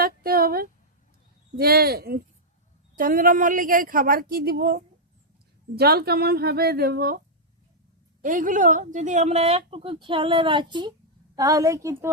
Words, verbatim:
রাখতে হবে যে চন্দ্রমল্লিকায় খাবার কি দিব, জল কেমন ভাবে দেব, এইগুলো যদি আমরা একটুকু খেয়ালে রাখি তাহলে কিন্তু